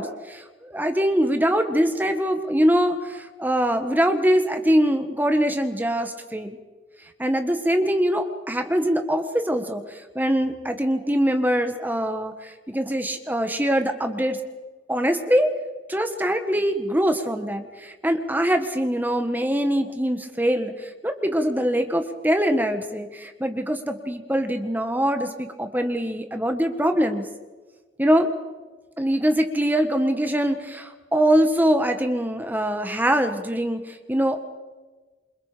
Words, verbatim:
I think without this type of, you know, uh, without this, I think coordination just fail. And at the same thing, you know, happens in the office also, when I think team members, uh, you can say, sh- uh, share the updates honestly. Trust directly grows from that. And I have seen, you know, many teams fail, not because of the lack of talent, I would say, but because the people did not speak openly about their problems, you know. And you can say clear communication also, I think, uh, helps during, you know,